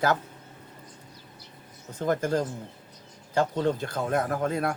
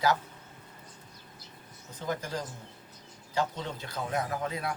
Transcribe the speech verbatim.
จับรู้สึกว่าจะเริ่มจับคู่เริ่มจะเข่าแล้วนะพอลี่เนาะ